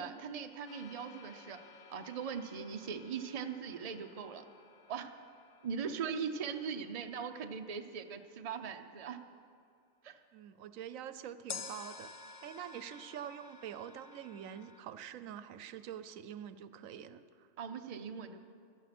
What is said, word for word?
呃，他那他给你标注的是啊，这个问题你写一千字以内就够了。哇，你都说一千字以内，那我肯定得写个七八百字啊。嗯，我觉得要求挺高的。哎，那你是需要用北欧当地的语言考试呢，还是就写英文就可以了？啊，我们写英文就。